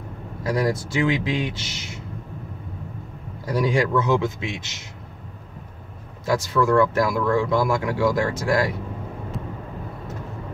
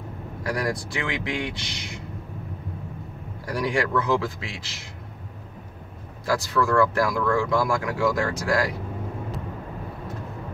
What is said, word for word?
and then it's Dewey Beach, and then you hit Rehoboth Beach. That's further up down the road, but I'm not going to go there today.